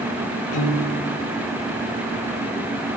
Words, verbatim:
(no speech)